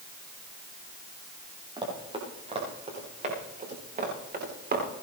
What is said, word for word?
(no speech)